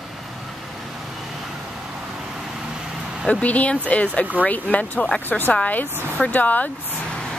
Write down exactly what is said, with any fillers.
Obedience is a great mental exercise for dogs.